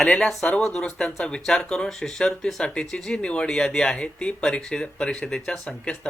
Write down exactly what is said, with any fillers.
आलेल्या सर्व दुरुस्त्यांचा विचार करून शिष्यवृत्तीसाठीची जी निवड यादी आहे ती परीक्षे परिषदेच्या संकेतस्थळावर